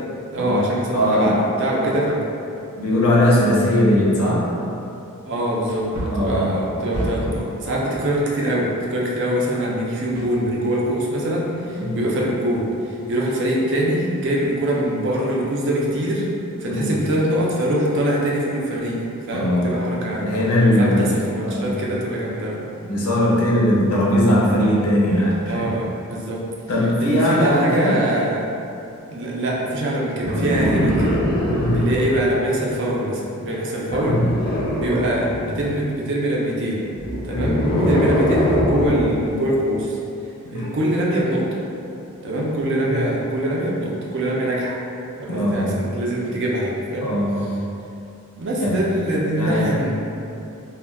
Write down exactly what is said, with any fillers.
اه عشان تبقى على بتعمل كده فعلا. بيقولوا عليها ثلاثية دي صح؟ اه بالظبط، اه. بتبقى بتبقى بتاخد ساعات بتكرر كتير قوي، بتكرر كتير قوي، مثلا يجي فيهم جول من جوه القوس مثلا، بيبقى فرق الجول، يروح الفريق التاني جايب الكورة من بره القوس ده بكتير، فتحسب بتلات نقط، فيروح طالع تاني فوق الفريق، فاهم؟ اه. بتبقى حركة هنا ساعات ال- بتحصل في ماتشات كده بتبقى جامدة أوي. الإثارة بتقلب الترابيزة على الفريق التاني يعني. اه بالظبط. طب في في في بقى أعلى حاجة، لا لا، مفيش أعلى من كده، في أقل من كده، اللي هي إيه بقى؟ لما يحصل فاول مثلا، بيحصل فاول، بيبقى بترمي بترمي لميتين، تمام؟ بترمي لميتين جوه ال- جوه القوس، كل رمية بنقطة، تمام؟ كل رمية كل رمية بنقطة، كل رمية ناجحة، فاهم قصدي؟ اه. أحسن لازم تجيبها يعني، فاهم؟ اه. بس ده ال- دي الناحية يعني